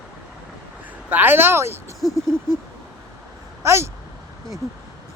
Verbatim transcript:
ตายแล้วเฮ้ย